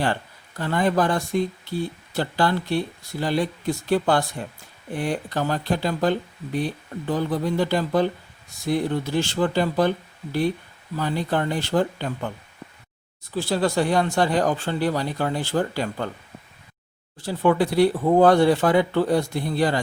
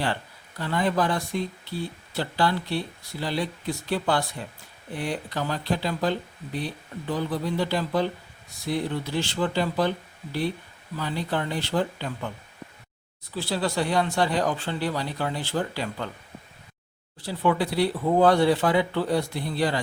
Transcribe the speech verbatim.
यार कान्हाई वाराणसी की चट्टान की शिलालेख किसके पास है? ए कामाख्या टेम्पल, बी डोल गोविंद टेम्पल, सी Rudreshwar temple, D Manikarneshwar temple. इस क्वेश्चन का सही आंसर है option D Manikarneshwar temple. Question forty three, who was रेफरेड to as Dihingia Raja?